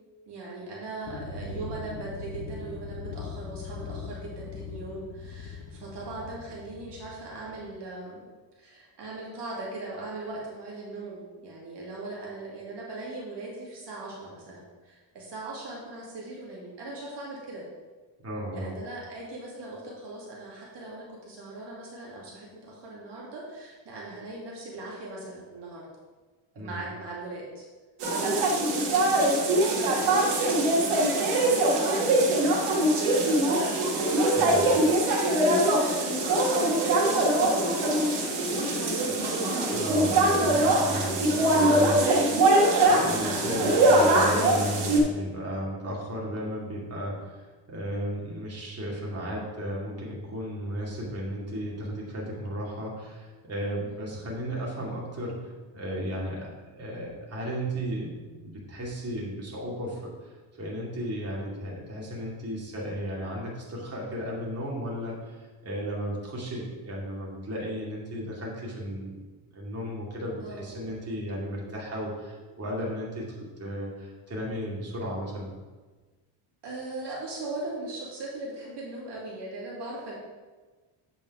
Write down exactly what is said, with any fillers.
يعني أنا يوم أنام بدري جدًا ويوم أنام متأخّر واصحى متأخّر جدًا تاني يوم، فطبعًا ده مخلّيني مش عارفة أعمل أعمل قاعدة كده أو أعمل وقت معيّن للنوم، يعني اللي هو لأ أنا يعني أنا بانيّم ولادي في الساعة عشرة مثلًا، الساعة عشرة أنا أكون على السرير ونايمين، أنا مش عارفة أعمل كده، آه، لإن آه. أنا آجي مثلًا قُلت خلاص أنا حتى لو أنا كنت سهرانة مثلًا أو صحيت متأخّر النهارده، لأ أنا هانيّم نفسي بالعافية مثلًا النهارده مع إمم. ال مع الولاد. L'attività significa farsi del servizio pubblico no muchísimo, no ahí empieza a quebrarlo comunicándolo, comunicándolo y cuando no se encuentra río abajo. بيبقى متأخّر، دايمًا بيبقى آآ مش في ميعاد ممكن يكون مناسب إن أنتِ تاخدي كفايتِك من الراحة، آآ بس خلّيني أفهم أكتر، آآ يعني آآ هل أنتِ بتحسّي بصعوبة في في إن أنتِ يعني ت تحسّي إن أنتِ س يعني عندِك استرخاء كده قبل النوم والّا آآ لمّا بتخشي يعني لمّا بتلاقي إن أنتِ دخلتِ في الن النوم وكده آه. بتحسّي إن أنتِ يعني مرتاحة و وقادرة إن أنتِ ت ت تنامي بسرعة مثلًا؟ آآ لأ بُص هو أنا من الشخصيات اللي بتحب النوم أوي، يعني أنا باعرف